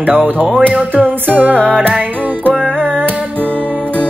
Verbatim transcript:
Đầu thôi yêu thương xưa đành quên.